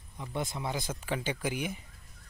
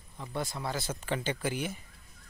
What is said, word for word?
अब बस हमारे साथ कांटेक्ट करिए।